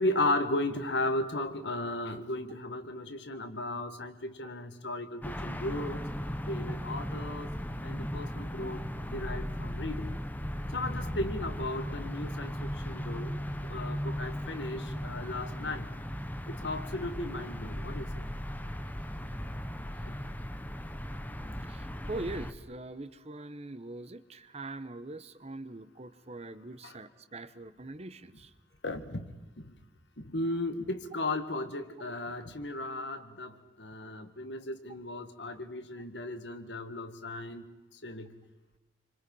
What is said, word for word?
We are going to have a talk, uh, going to have a conversation about science fiction and historical fiction books, favorite authors, and the personal growth derived from reading. So I was just thinking about the new science fiction book, uh, book I finished uh, last night. It's absolutely mind blowing. What do you say? Oh, yes. Uh, which one was it? I'm always on the lookout for a good sci- spatial recommendations. Mm, it's called Project uh, Chimera. The uh, premises involves artificial intelligence develops scientific